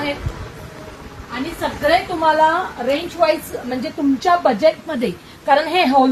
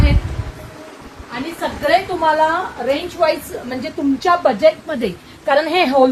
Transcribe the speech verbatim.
आणि सगळे तुम्हाला रेंज वाईज म्हणजे तुमच्या बजेटमध्ये, कारण हे